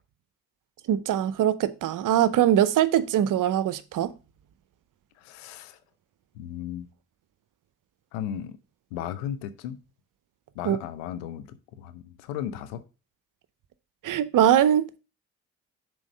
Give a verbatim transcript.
진짜 그렇겠다. 아, 그럼 몇 살 때쯤 그걸 하고 싶어? 음, 한 마흔 때쯤? 오, 마흔, 아, 마흔 너무 늦고, 한 서른다섯? 마흔?